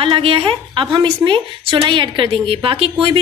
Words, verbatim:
आ गया है। अब हम इसमें चौलाई ऐड कर देंगे। बाकी कोई भी